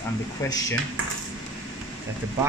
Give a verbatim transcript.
on the question that the